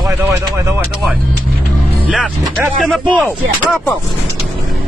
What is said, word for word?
Давай, давай, давай, давай, давай. Ляж, ляжка на пол! На пол!